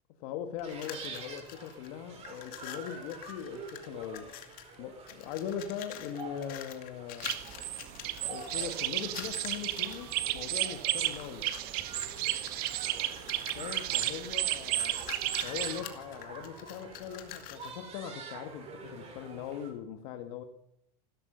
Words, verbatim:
فهو فعلا هو كده، هو الفكره كلها النادي بيحكي قصه نوويه. عايز اقول لك ان كده النادي كده فاهم فيه موضوع الانتشار النووي، فاهم؟ فهو فهو الناس يعني عجبني الفكره، انا كنت انا كنت عارف الانتشار النووي والمفاعل النووي